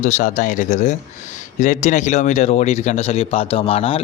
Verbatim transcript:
புதுசாக தான் இருக்குது. இது எத்தனை கிலோமீட்டர் ஓடி இருக்குன்னு சொல்லி பார்த்தோமானால்